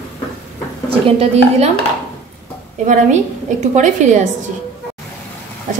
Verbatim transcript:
চিকেনটা দিয়ে দিলাম। এবার আমি একটু পরে ফিরে আসছি। আচ্ছা,